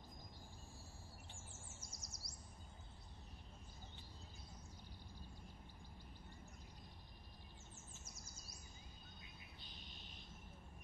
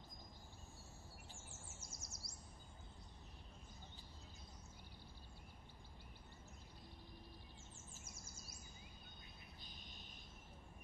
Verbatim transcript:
(no speech)